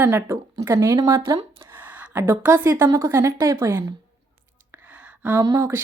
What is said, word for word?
అన్నట్టు. ఇంకా నేను మాత్రం ఆ డొక్కా సీతమ్మకు కనెక్ట్ అయిపోయాను. ఆ అమ్మ ఒక